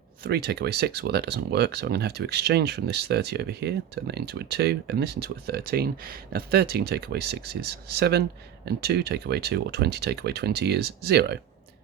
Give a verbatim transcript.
three take away six, well that doesn't work, so I'm going to have to exchange from this thirty over here, turn that into a two, and this into a thirteen. Now thirteen take away six is seven, and two take away two, or twenty take away twenty is zero.